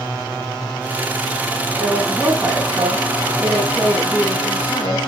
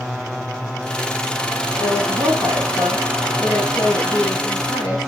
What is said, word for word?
Well, no fire, so it is so that he is